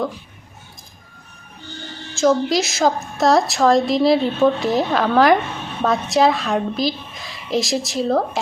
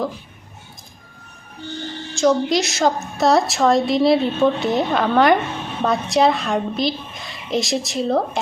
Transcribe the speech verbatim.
চব্বিশ সপ্তাহ ছয় দিনের রিপোর্টে আমার বাচ্চার হার্টবিট এসেছিল